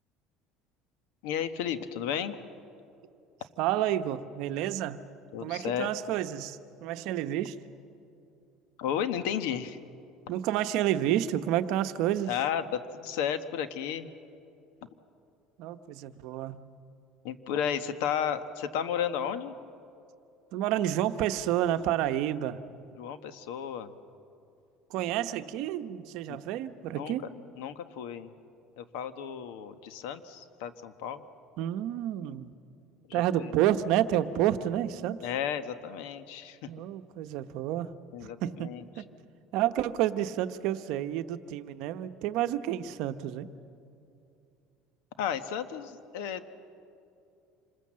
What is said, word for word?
E aí, Felipe, tudo bem? Fala, Igor, beleza? Tudo Como é que estão as certo. coisas? Nunca mais tinha lhe visto? Oi, não entendi. Nunca mais tinha lhe visto? Como é que estão as coisas? Ah, tá tudo certo por aqui. Oh, coisa boa. E por aí, você tá, você tá morando aonde? Tô morando em João Pessoa, na Paraíba. João Pessoa. Conhece aqui? Você já veio por aqui? Nunca, nunca fui. Eu falo do de Santos, tá de São Paulo. Hum, Já terra do fui. Porto, né? Tem o Porto, né, em Santos? É, exatamente. Oh, coisa boa. Exatamente. É a única coisa de Santos que eu sei, e do time, né? Mas tem mais o que em Santos, hein? Ah, em Santos é,